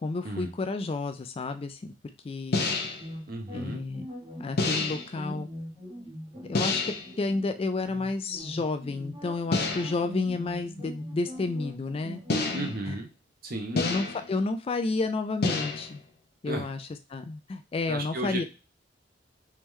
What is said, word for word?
como eu fui Hum. corajosa, sabe, assim, porque, Uhum. eh, aquele local eu acho que é porque ainda eu era mais jovem, então eu acho que o jovem é mais de destemido, né. Uhum. Eu Sim. não fa eu não faria novamente, eu Hã. acho essa é, eu Acho não que faria. hoje